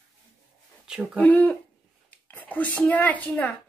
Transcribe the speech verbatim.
Чука. Вкуснятина.